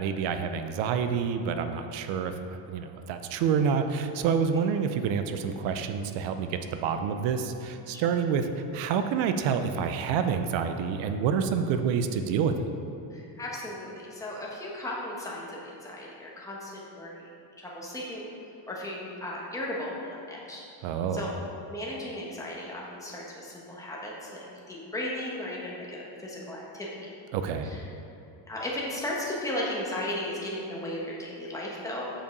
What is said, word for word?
maybe I have anxiety, but I'm not sure if, you know, if that's true or not. So I was wondering if you could answer some questions to help me get to the bottom of this, starting with how can I tell if I have anxiety and what are some good ways to deal with it? Absolutely. So, a few common signs of anxiety are constant worry, trouble sleeping, or feeling uh, irritable and on edge. So, Oh, managing anxiety often starts with simple habits like deep breathing or even regular physical activity. okay. Uh, if it starts to feel like anxiety is getting in the way of your daily life, though,